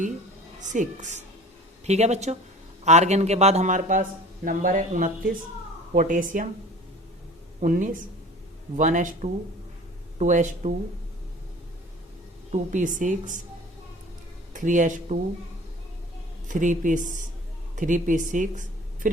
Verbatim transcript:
Six. ठीक है बच्चों, आर्गन के बाद हमारे पास नंबर है उनतीस, पोटेशियम उन्नीस, one H two, to H two, to P six, three H two, three P three P six,